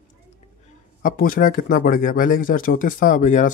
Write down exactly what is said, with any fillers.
अब पूछ रहा है कितना बढ़ गया, पहले एक हजार चौंतीस था अब ग्यारह